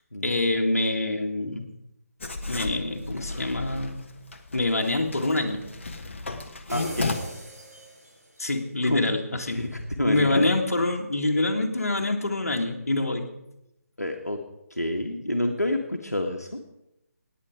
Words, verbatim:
eh, me, me, ¿cómo se llama? Me banean por un año. Ah, ¿qué? Sí, literal, ¿cómo? Así. Me banean por un, literalmente me banean por un año y no voy. Eh, ok, y nunca había escuchado eso.